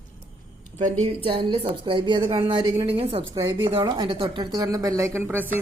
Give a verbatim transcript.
അപ്പോൾ എൻ്റെ ഈ ചാനൽ സബ്സ്ക്രൈബ് ചെയ്യാതെ കാണുന്ന ആരെങ്കിലും ഉണ്ടെങ്കിൽ സബ്സ്ക്രൈബ് ചെയ്തോളൂ. അതിൻ്റെ തൊട്ടടുത്ത് കാണുന്ന ബെല്ലൈക്കൺ പ്രസ് ചെയ്ത്